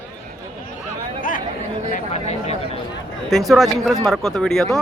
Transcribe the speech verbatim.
thanks for watching friends, మరొక కొత్త వీడియోతో